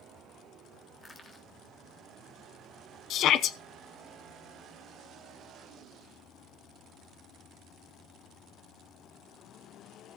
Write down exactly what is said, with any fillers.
Shit!